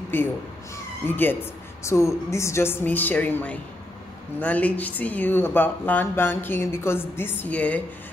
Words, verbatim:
bill. You get. So this is just me sharing my knowledge to you about land banking, because this year